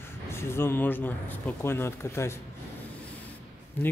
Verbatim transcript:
сезон можно спокойно откатать.